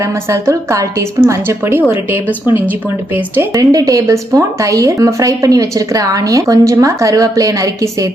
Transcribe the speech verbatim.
கரம் மசாலா தூள், கால் டீஸ்பூன் மஞ்சள் பொடி, ஒரு டேபிள் ஸ்பூன் இஞ்சி பூண்டு பேஸ்ட், ரெண்டு டேபிள் ஸ்பூன் தயிர், நம்ம ஃப்ரை பண்ணி வச்சிருக்கிற ஆனியன், கொஞ்சமா கருவேப்பிலையை நறுக்கி சேர்த்து